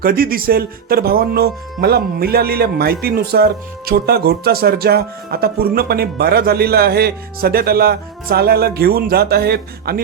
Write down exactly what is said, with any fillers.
कधी दिसेल तर भावांनो, मला मिळालेल्या माहितीनुसार छोटा घोटचा सर्जा आता पूर्णपणे बरा झालेला आहे. सध्या त्याला चालायला घेऊन जात आहेत आणि